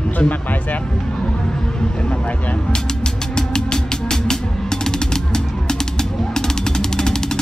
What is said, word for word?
เป็นมักใบแซ่บเป็นมักใบแซ่บ